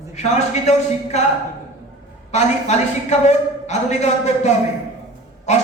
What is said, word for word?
সংস্কৃত শিক্ষা পালি পালি শিক্ষা বোর্ড আধুনিকায়ন করতে হবে।